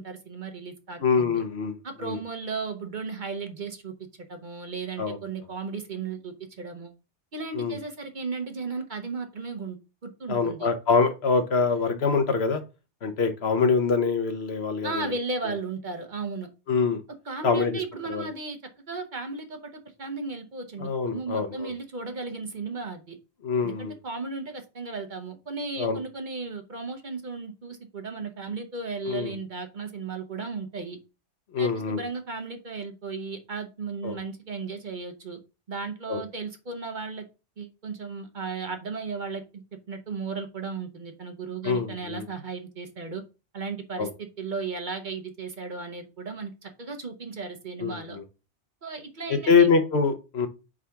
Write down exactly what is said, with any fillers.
ఉంటారు cinema release హ్మ్. కాకముందు. హ్మ్. హ్మ్. ఆ హ్మ్. ప్రోమోల్లో బుడ్డోడిని హైలైట్ జేసి చూపిచ్చటము, లేదంటే అవును. కొన్ని అవును. కామెడీ సీన్‌లు చూపిచ్చడము. ఇలాంటివి హ్మ్. చేసేసరికేంటంటే జనానికి అది మాత్రమే గున్ అవును. గుర్తుంటుంది. ఆ కామె ఒక వర్గం ఉంటారు గదా! అంటే కామెడీ ఉందని వెళ్ళేవాళ్ళు ఆ! గాని అలా. వెళ్ళేవాళ్ళుంటారు. అవును. హ్మ్. కామెడీ కామెడీ ఉంటే ఇప్పుడు తీసుకుంటారు మనం వాళ్ళు. అది చక్కగా ఫ్యామిలీతో పాటు ప్రశాంతంగా ఎళ్ళిపోవచ్చండి. అవును. కుటుంబం అవును. మొత్తం అవును. ఎళ్లి చూడగలిగిన సినిమా అది. హ్మ్. ఎందుకంటే హ్మ్. కామెడీ ఉంటే ఖచ్చితంగా వెళ్తాము. కొన్ని, అవును. కొన్ని కొన్ని ప్రమోషన్స్ ఉన్ చూసి కూడా మన ఫ్యామిలీతో హ్మ్. ఎళ్ళలేని దాకనా సినిమాలు కూడా ఉంటాయి. అయితే హ్మ్. హ్మ్. శుభ్రంగా ఫ్యామిలీతో ఎళ్ళిపోయి ఆహ్, మన్ అవును. మంచిగా ఎంజాయ్ చేయొచ్చు. దాంట్లో అవును. తెలుసుకున్న వాళ్ళకి కొంచెం ఆహ్, అర్థమయ్యే వాళ్ళకి చెప్పినట్టు మోరల్ కూడా ఉంటుంది. తన గురువుగారికి హ్మ్. తను ఎలా హ్మ్. సహాయం చేశాడు, అలాంటి అవును. పరిస్థితుల్లో ఎలాగ ఇది చేశాడు అనేది కూడా మనకి చక్కగా చూపించారు హ్మ్. సినిమాలో. హ్మ్. సో, ఇట్లా అయితే ఏంటంటే మీకు హ్మ్.